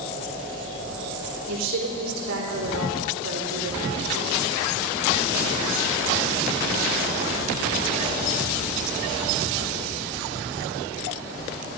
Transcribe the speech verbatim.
You shouldn't use tobacco at all, according to the rules.